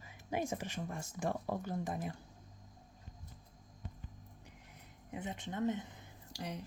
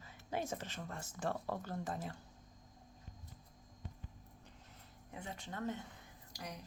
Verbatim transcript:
No i zapraszam Was do oglądania. Zaczynamy